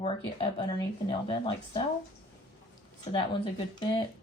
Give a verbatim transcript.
Work it up underneath the nail bed like so. So that one's a good fit.